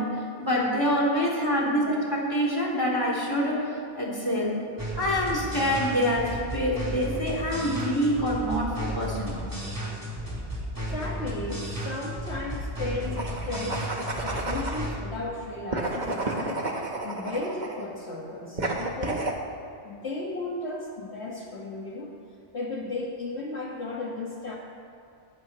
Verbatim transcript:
but they always have this expectation that I should excel. I am scared they are sp- they say I am weak or not focused enough. Exactly. Sometimes parents expect expectations without realizing it. Very difficult circles because they want us best for you, you know. Like, but they even might not understand